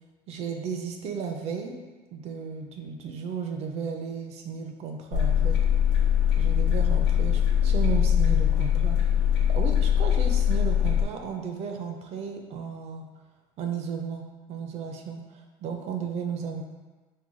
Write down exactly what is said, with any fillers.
J'ai désisté la veille de- du, du jour où je devais aller signer le contrat. En fait, je devais rentrer. J'ai même signé le contrat. Ah oui, je crois que j'ai signé le contrat. On devait rentrer en, en isolement, en isolation. Donc, on devait nous amener.